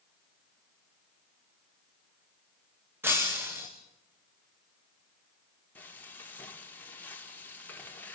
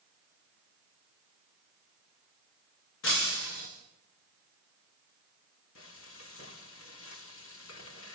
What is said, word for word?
(no speech)